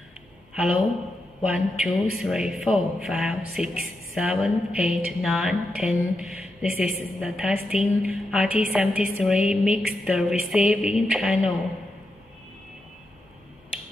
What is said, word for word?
Hello. one, two, three, four, five, six, seven, eight, nine, ten. This is the testing R T seventy-three mixed receiving channel.